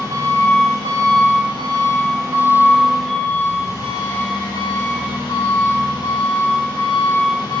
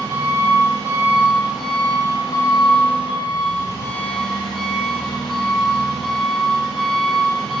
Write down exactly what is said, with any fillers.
(no speech)